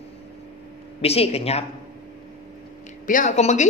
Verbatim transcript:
bisi kenyap pihak kau magi